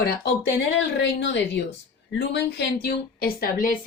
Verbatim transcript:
Ahora, obtener el reino de Dios. Lumen Gentium establece